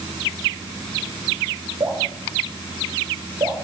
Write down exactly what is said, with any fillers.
(no speech)